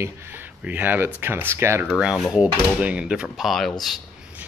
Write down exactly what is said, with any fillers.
where you have it kind of scattered around the whole building in different piles.